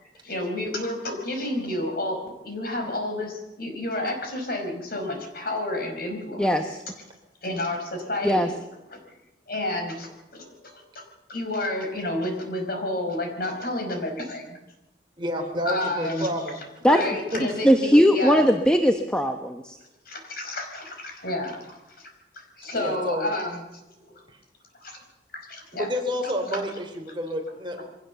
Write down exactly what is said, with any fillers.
You know, we, we're giving you all, you have all this, you, you are exercising so much power and influence yes. in our society. Yes. And you are, you know, with, with the whole, like, not telling them everything. Yeah, that's um, a big problem. That's right? it's the huge, yeah. one of the biggest problems. Yeah. So, um, but yeah. there's also a money issue because, like,